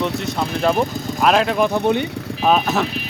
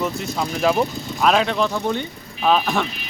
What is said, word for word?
বলছি সামনে যাব। আর একটা কথা বলি,